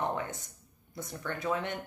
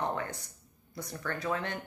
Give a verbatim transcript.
always listen for enjoyment.